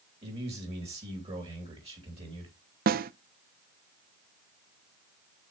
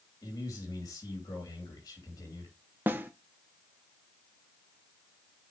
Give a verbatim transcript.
It amuses me to see you grow angry, she continued.